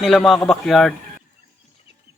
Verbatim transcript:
nila mga kabakyard.